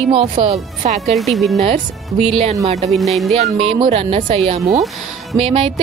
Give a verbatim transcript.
Team of faculty winners వీళ్ళే అన్నమాట win అయింది, అండ్ మేము రన్నర్స్ అయ్యాము. మేమైతే